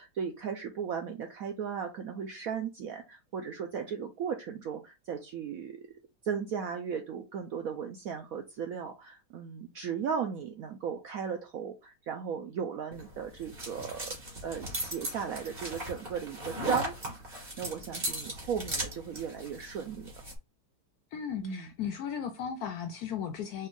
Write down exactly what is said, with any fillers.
对，开始不完美的开端啊，可能会删减，或者说在这个过程中再去增加阅读更多的文献和资料。嗯，只要你能够开了头，然后有了你的这个呃写下来的这个整个的一个章，那我相信你后面的就会越来越顺利了。嗯，你说这个方法，其实我之前